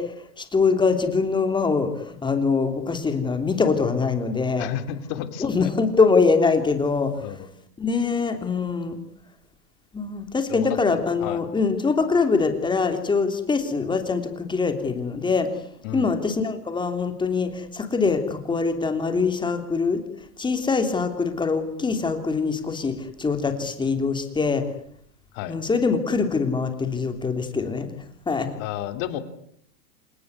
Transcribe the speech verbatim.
人が自分の馬をあの動かしているのは見たことがないので、そうですよね。何とも言えないけど、うん。ねえ、うん。まあ、確でもかにだから、あはの、うん、乗馬クラブだったら一応スペースはちゃんと区切られているので、い。う今ん。私なんかは本当に柵で囲われた丸いサークル、小さいサークルから大きいサークルに少し上達して移動して、はい。うん、それでもくるくる回ってる状況ですけどね。はい。あーでも